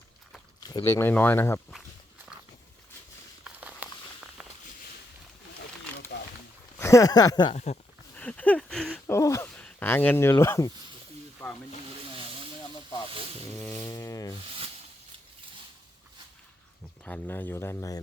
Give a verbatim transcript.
เล็กๆน้อยๆนะครับโอ้หาเงินอยู่ลุงปากมันอยู่ได้ไงไม่เอามาปากผมพันนะอยู่ด้านใน